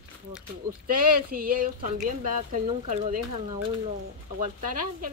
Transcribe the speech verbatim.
Porque ustedes y ellos también, ¿verdad? Que nunca lo dejan a uno aguantar.